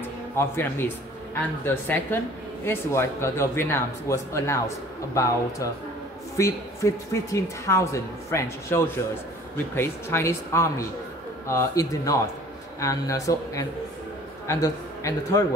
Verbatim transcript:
of Vietnamese. And the second is like uh, the Vietnam was allowed about uh, fifteen thousand French soldiers replace Chinese army uh, in the north. And uh, so and and the and the third one